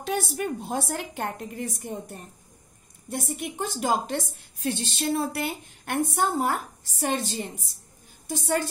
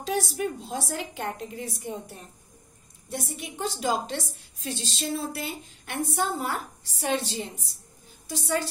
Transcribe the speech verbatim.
Doctors भी बहुत सारे कैटेगरीज के होते हैं, जैसे कि कुछ डॉक्टर्स फिजिशियन होते हैं एंड सम आर सर्जियंस। तो सर्जन